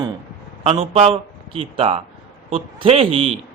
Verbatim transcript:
ਅਨੁਭਵ ਕੀਤਾ। ਉੱਥੇ ਹੀ